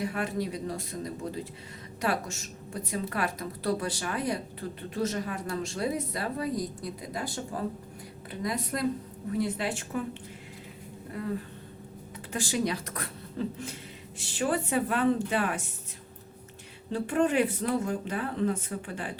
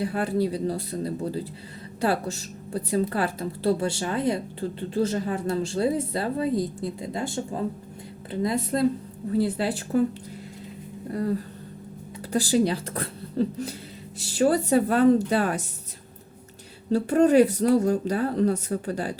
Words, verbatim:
гарні відносини будуть. Також по цим картам, хто бажає, тут дуже гарна можливість завагітніти, да, щоб вам принесли в гніздечку е, пташенятку. Що це вам дасть? Ну, прорив знову, да, у нас випадає.